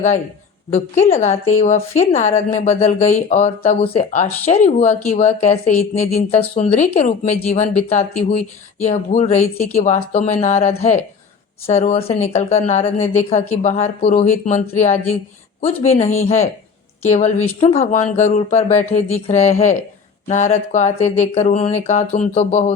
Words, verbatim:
लगाई। डुबकी लगाते ही वह फिर नारद में बदल गई और तब उसे आश्चर्य हुआ कि वह कैसे इतने दिन तक सुंदरी के रूप में जीवन बिताती हुई यह भूल रही थी कि वास्तव में नारद है। सरोवर से निकलकर नारद ने देखा कि बाहर पुरोहित मंत्री आदि कुछ भी नहीं है, केवल विष्णु भगवान गरुड़ पर बैठे दिख रहे हैं। नारद को आते देखकर उन्होंने कहा, तुम तो बहुत